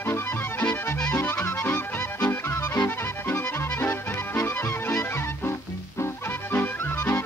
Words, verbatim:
(no speech)